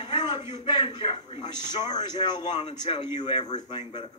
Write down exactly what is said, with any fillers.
Where the hell have you been, Jeffrey? I sure as hell want to tell you everything, but